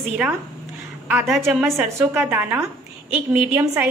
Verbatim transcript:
जीरा, आधा चम्मच सरसों का दाना, एक मीडियम साइज